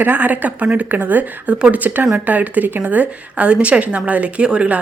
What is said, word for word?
അര കപ്പാണ് എടുക്കുന്നത്. അത് പൊടിച്ചിട്ടാണ് കേട്ടോ എടുത്തിരിക്കുന്നത്. അതിന് ശേഷം നമ്മൾ അതിലേക്ക് ഒരു ഗ്ലാസ്